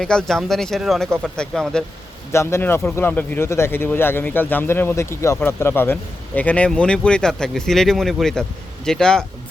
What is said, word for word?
আগামীকাল জামদানি শাড়ির অনেক অফার থাকবে। আমাদের জামদানির অফারগুলো আমরা ভিডিওতে দেখিয়ে দেবো যে আগামীকাল জামদানির মধ্যে কী কী অফার আপনারা পাবেন। এখানে মণিপুরি তাঁত থাকবে, সিলেটি মণিপুরি তাঁত, যেটা